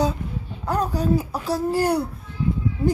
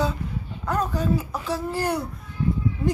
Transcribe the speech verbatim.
Ako kang, ako kang nghèo.